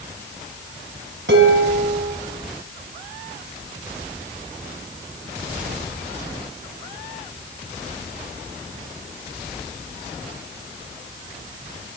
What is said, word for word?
(no speech)